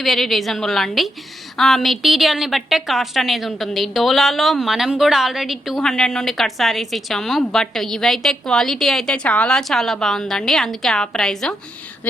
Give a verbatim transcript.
Very reasonable అండి. మెటీరియల్ని బట్టే కాస్ట్ అనేది ఉంటుంది. డోలాలో మనం కూడా ఆల్రెడీ టూ హండ్రెడ్ నుండి కట్ శారీస్ ఇచ్చాము, బట్ ఇవైతే క్వాలిటీ అయితే చాలా చాలా బాగుందండి, అందుకే ఆ ప్రైస్.